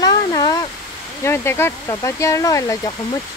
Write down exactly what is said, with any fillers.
nó nữa nhưng mà ta có tao tao chơi lôi là cho không mất